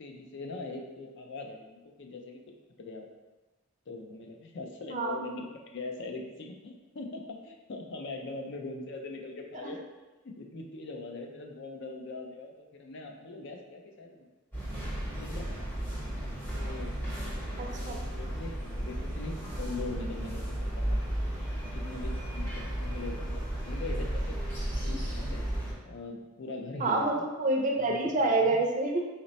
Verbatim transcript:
तेजी से ना एक आवाज आई हमको कि जैसे कि कुछ फट गया हो। तो मैंने कहा अच्छा ये हाँ। सिलेंडर फट गया है शायद किसी का। हम एकदम अपने रूम से ऐसे निकल के भागे। इतनी तेज आवाज आई, मेरा दिमाग डल डाल दिया। तो फिर हमने मतलब गैस किया कि शायद फट गया। तो अच्छा। जैसे ही खिड़की से ही वो होने लगा धमाका, जितने भी इंस्ट्रक्शन मिले थे उनको ऐसे करके हम भागे। अ, पूरा घर हाँ हिल गया। मतलब कोई भी डर ही जाएगा इसे।